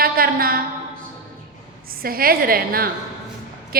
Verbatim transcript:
क्या करना, सहज रहना।